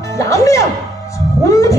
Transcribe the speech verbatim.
杨亮，出庭。